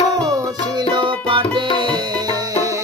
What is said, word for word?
ছিল পাটে